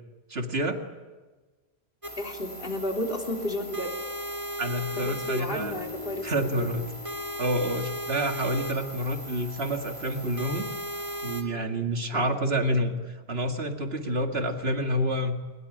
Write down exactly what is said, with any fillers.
شفتيها؟ احلف، انا بموت اصلا في جوني ديب. انا اتفرجت عليها وعارفه ذا بايرتس ثلاث اوف مرات. اه اه شفتها حوالي ثلاث مرات الخمس افلام كلهم، ويعني مش هعرف ازهق منهم. انا اصلا التوبيك اللي هو بتاع الافلام اللي هو